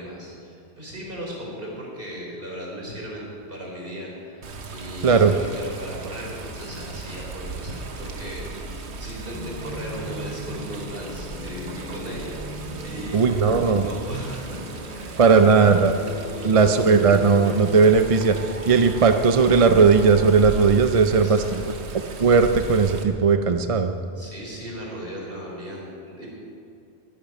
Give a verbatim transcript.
Pues sí, me los compré porque la verdad me sirven para mi día y Claro. siento que para correr entonces se me hacía muy fácil, porque sí intenté correr una vez con unos Vans, eh, fui con ella y Uy, no. no. Para nada. La, la suela no, no te beneficia. Y el impacto sobre las rodillas, sobre las rodillas debe ser bastante fuerte con ese tipo de calzado. Sí, sí, las rodillas me dolían.